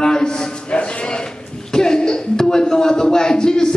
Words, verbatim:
Nice. Can't do it no other way. Jesus